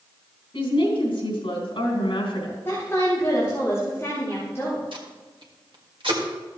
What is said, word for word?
These naked sea slugs are hermaphrodites. That fine girl have told us was standing at the door.